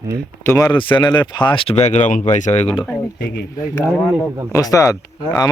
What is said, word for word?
তোমার চ্যানেলের first background পাইছো এগুলো ওস্তাদ।